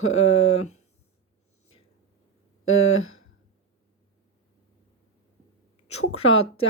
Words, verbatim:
e, e, çok rahat